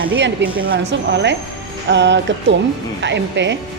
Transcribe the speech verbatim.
Nanti yang dipimpin langsung oleh uh, Ketum hmm. K M P